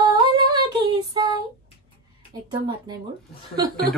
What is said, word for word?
লাগে চাই একদম মাত নাই মোৰ